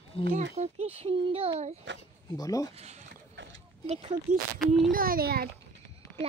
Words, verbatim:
দেখো কি সুন্দর, বলো দেখো কি সুন্দর यार।